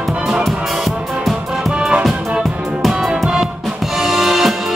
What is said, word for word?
(no speech)